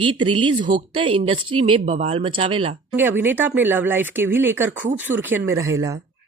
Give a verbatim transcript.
गीत रिलीज होते इंडस्ट्री में बवाल मचावेला। अभिनेता अपने लव लाइफ के भी लेकर खूब सुर्खियन में रहेला।